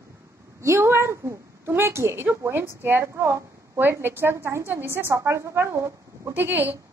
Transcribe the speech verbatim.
you are who तुमे किए ये जो पोएम स्केयर क्रो पोएट लिखा चाहिए से सकाल सकाल उठिकी